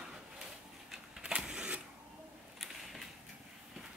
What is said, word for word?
(no speech)